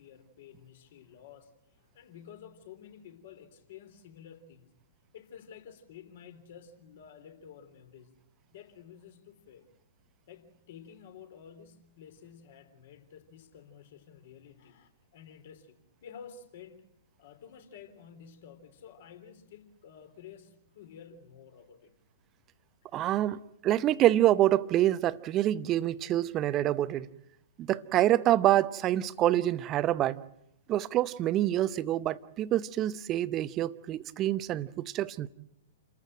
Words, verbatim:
fear, pain, history, loss, and because of so many people experience similar things, it feels like a spirit might just la- lift over memories that refuses to fade. Like taking about all these places had made this, this conversation really deep and interesting. We have spent uh, too much time on this topic, so I will still uh, curious to hear more about it. Um, let me tell you about a place that really gave me chills when I read about it. The Kairatabad Science College in Hyderabad. It was closed many years ago, but people still say they hear cre- screams and footsteps in